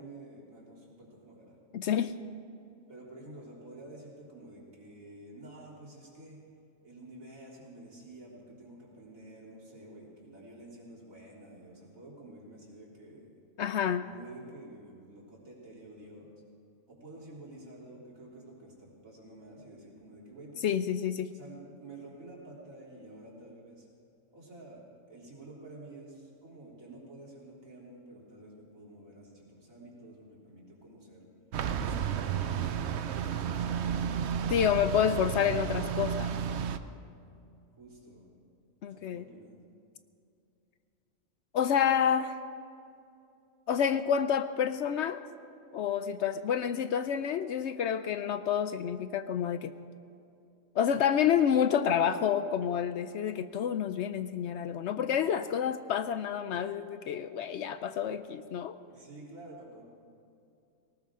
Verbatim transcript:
una cosa súper tecnológica. Sí. Pero, por ejemplo, o sea, podría decirte como de que, no, pues es que el universo me decía porque tengo que aprender, no sé, güey, que la violencia no es buena. Y, o sea, puedo como irme así de que, Ajá. muy de que locote etéreo Dios. O puedo simbolizarlo, que creo que es lo que está pasando más, y decir como de que, güey, pues, Sí, sí, sí, o sea, sí. me rompí la pata y ahora tal vez, o sea, el símbolo para mí es como ya no puedo hacer lo que amo, pero tal vez me puedo mover hacia ciertos ámbitos, me permitió conocer cosas nuevas. Sí, o me puedo esforzar en otras cosas. Justo. ¿Tú Ok. qué opinas? O sea, o sea, en cuanto a personas o situaciones, bueno, en situaciones, yo sí creo que no todo significa como de que, o sea, también es mucho trabajo como el decir de que todo nos viene a enseñar algo, ¿no? Porque a veces las cosas pasan nada más, es de que, güey, ya pasó X, ¿no? Sí, claro.